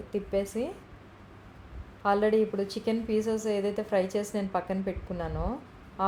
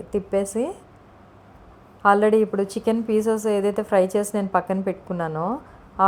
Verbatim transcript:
తిప్పేసి ఆల్రెడీ ఇప్పుడు chicken pieces ఏదైతే ఫ్రై చేసి నేను పక్కన పెట్టుకున్నానో ఆ